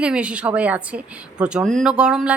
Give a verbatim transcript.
মিলেমিশে সবাই আছে। প্রচণ্ড গরম লাগে।